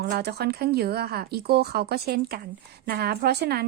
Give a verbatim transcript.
ของเราจะค่อนข้างเยอะอะค่ะอีโก้เขาก็เช่นกันนะคะเพราะฉะนั้น